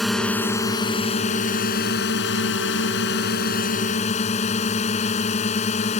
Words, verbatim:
(no speech)